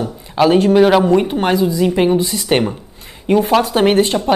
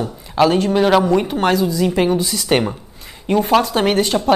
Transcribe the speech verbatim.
além de melhorar muito mais o desempenho do sistema. E um fato também deste aparelho